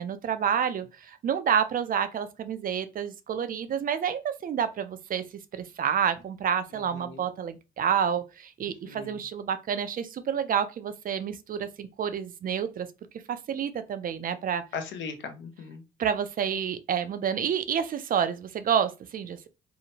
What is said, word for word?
No trabalho, não dá para usar aquelas camisetas coloridas, mas ainda assim dá para você se expressar, comprar, sei lá, uma Uhum, bota legal e e fazer um uhum. estilo bacana. Eu achei super legal que você mistura, assim, cores neutras, porque facilita também, né, para Facilita. Uhum. para você ir, eh, mudando. E e acessórios, você gosta, assim, de acess